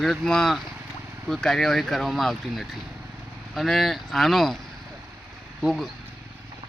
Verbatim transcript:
વિરોધમાં કોઈ કાર્યવાહી કરવામાં આવતી નથી અને આનો ભોગ